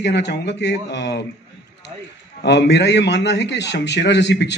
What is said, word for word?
कहना चाहूंगा कि आ, आ, मेरा ये मानना है कि शमशेरा जैसी पिक्चर